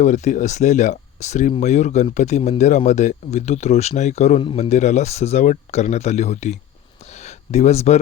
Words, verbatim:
वरती असलेल्या श्री मयूर गणपती मंदिरामध्ये विद्युत रोषणाई करून मंदिराला सजावट करण्यात आली होती. दिवसभर